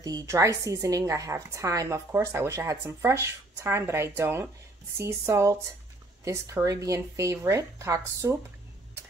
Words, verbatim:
the dry seasoning, I have thyme, of course. I wish I had some fresh thyme, but I don't. Sea salt, this Caribbean favorite, cock soup.